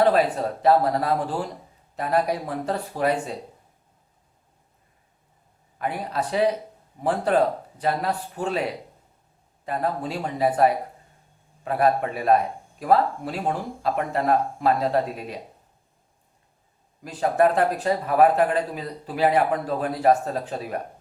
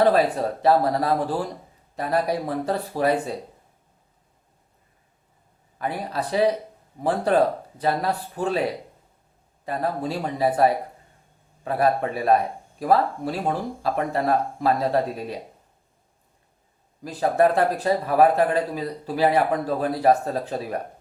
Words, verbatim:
व्हायचं, त्या मननामधून त्यांना काही मंत्र स्फुरायचे आणि असे मंत्र ज्यांना स्फुरले त्यांना मुनी म्हणण्याचा एक प्रघात पडलेला आहे किंवा मुनी म्हणून आपण त्यांना मान्यता दिलेली आहे. मी शब्दार्थापेक्षा भावार्थाकडे तुम्ही तुम्ही आणि आपण दोघांनी जास्त लक्ष देऊया.